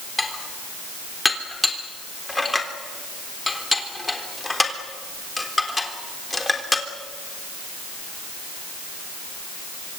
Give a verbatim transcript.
(no speech)